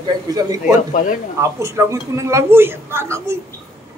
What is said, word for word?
Kayak bisa likod. Hapus langoy ko ng langoy. Langoy.